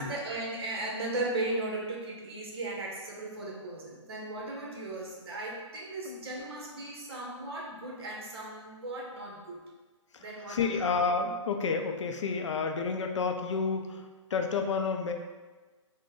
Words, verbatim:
the, uh, another way in order to make it easily and accessible for the person. Then what about yours? I think this gem must be somewhat good and somewhat not good. Then what See, about you? uh, okay, okay. See, uh, during your talk, you touched upon a myth